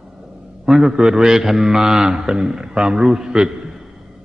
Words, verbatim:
มันก็เกิดเวทนาเป็นความรู้สึก